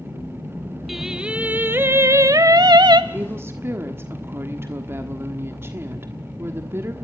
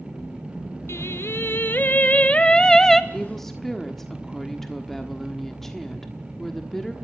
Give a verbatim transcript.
Evil spirits, according to a Babylonian chant, were the bitter